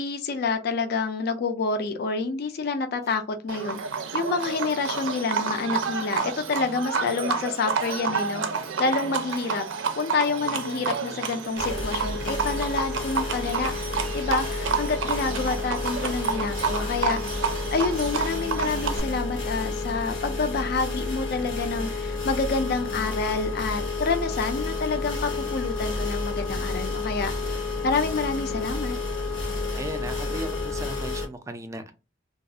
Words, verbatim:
Hindi sila talagang nagwo-worry or hindi sila natatakot ngayon. Yung mga henerasyon nila, mga anak nila, eto talaga mas lalong magsa-suffer yan, eh, 'no, lalong maghihirap. Kung tayo nga naghihirap na sa gan'tong sitwasyon, eh, palala't ko ng palala, 'di ba? Hangga't ginagawa natin 'to ng ginagawa. Kaya ayun 'no, maraming maraming salamat, ah, sa pagbabahagi mo talaga ng magagandang aral at karanasan na talagang kapupulutan mo ng magandang aral 'no. Kaya maraming maraming salamat. Ayan, ah, agree ako dun sa mention mo kanina.